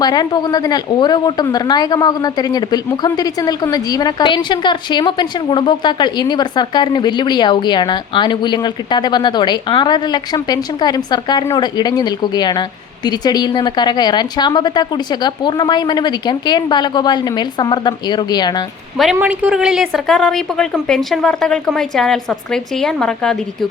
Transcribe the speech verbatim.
വരാൻ പോകുന്നതിനാൽ ഓരോ വോട്ടും നിർണായകമാകുന്ന തെരഞ്ഞെടുപ്പിൽ മുഖം തിരിച്ചു നിൽക്കുന്ന ജീവനക്കാർ, പെൻഷൻകാർ, ക്ഷേമ പെൻഷൻ ഗുണഭോക്താക്കൾ എന്നിവർ സർക്കാരിന് വെല്ലുവിളിയാവുകയാണ്. ആനുകൂല്യങ്ങൾ കിട്ടാതെ വന്നതോടെ ആറര ലക്ഷം പെൻഷൻകാരും സർക്കാരിനോട് ഇടഞ്ഞു നിൽക്കുകയാണ്. തിരിച്ചടിയിൽ നിന്ന് കരകയറാൻ ക്ഷാമബത്ത കുടിശ്ശിക പൂർണ്ണമായും അനുവദിക്കാൻ കെ എൻ ബാലഗോപാലിന് മേൽ സമ്മർദ്ദം ഏറുകയാണ്. വരും മണിക്കൂറുകളിലെ സർക്കാർ അറിയിപ്പുകൾക്കും പെൻഷൻ വാർത്തകൾക്കുമായി ചാനൽ സബ്സ്ക്രൈബ് ചെയ്യാൻ മറക്കാതിരിക്കുക.